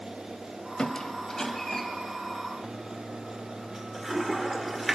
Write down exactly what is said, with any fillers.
(no speech)